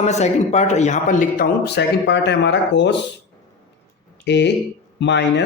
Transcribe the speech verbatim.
मैं second part यहाँ पर लिखता हूँ। सेकंड पार्ट है हमारा कोस ए माइनस